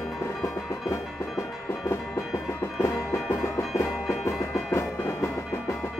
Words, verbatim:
(no speech)